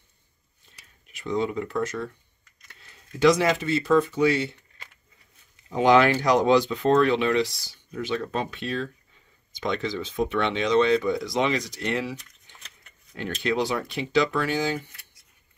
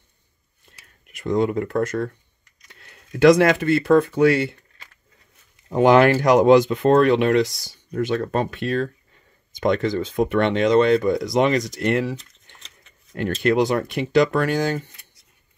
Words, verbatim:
just with a little bit of pressure. It doesn't have to be perfectly aligned how it was before. You'll notice there's like a bump here. It's probably because it was flipped around the other way, but as long as it's in and your cables aren't kinked up or anything,